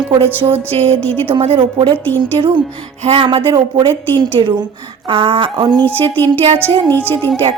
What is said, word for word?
করেছো যে দিদি তোমাদের ওপরে তিনটে রুম? হ্যাঁ, আমাদের ওপরে তিনটে রুম আর নিচে তিনটে আছে, নিচে তিনটে